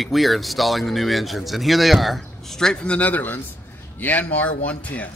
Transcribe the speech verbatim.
We are installing the new engines, and here they are, straight from the Netherlands, Yanmar one ten.